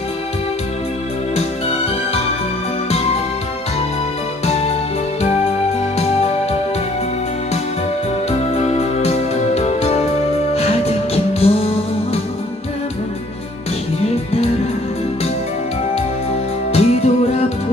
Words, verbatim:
(no speech)